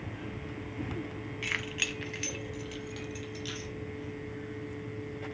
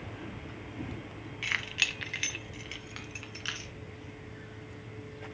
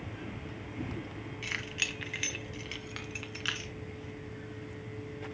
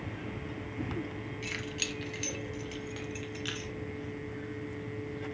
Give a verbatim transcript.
(no speech)